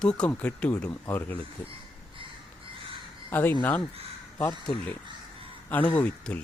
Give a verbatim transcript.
தூக்கம் கெட்டுவிடும் அவர்களுக்கு. அதை நான் பார்த்துள்ளேன், அனுபவித்துள்ளேன்.